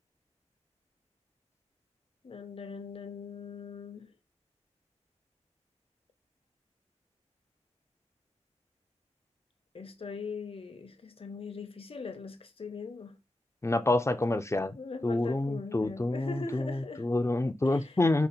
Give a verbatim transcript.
Dun, dun, dun. Estoy, es que están muy difíciles las que estoy viendo. Una pausa comercial. Una pausa comercial. Turum, tutum, tutum, turum, tutum.